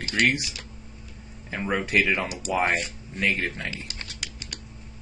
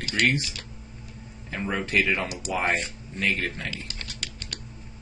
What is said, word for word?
degrees and rotate it on the Y negative ninety.